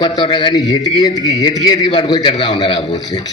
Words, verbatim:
కొత్త కానీ ఎతికి ఎతికి ఎతికి ఎతికి పట్టుకొని తిడతా ఉన్నారు ఆ బూత్